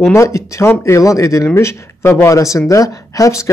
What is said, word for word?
ona ittiham elan edilmiş və barəsində həbs